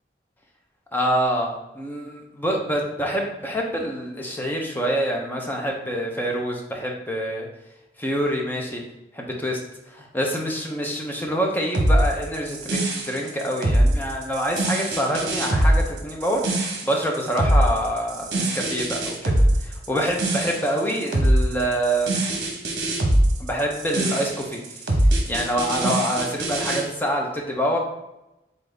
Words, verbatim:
اه م- ب- ب- بحب بحب ال- الشعير شوية، يعني مثلا احب فيروز، بحب فيوري ماشي، بحب تويست. بس مش مش مش اللي هو كيف بقى انرجي درينك درينك قوي يعني. يعني لو عايز حاجة تسهرني على حاجة تديني باور، بشرب بصراحة نسكافيه بقى وكده. وبحب بحب قوي ال بحب الايس كوفي. يعني لو لو على سيرة بقى الحاجات الساقعة اللي بتدي باور،